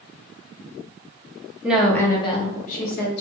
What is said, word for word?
No, Annabel, she said